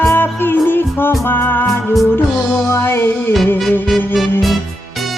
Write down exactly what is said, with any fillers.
พี่นี้ขอมาอยู่ด้วย